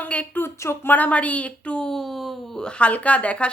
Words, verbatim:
সঙ্গে একটু চোখ মারামারি, একটু হালকা দেখা